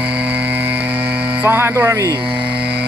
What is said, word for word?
方案多少米？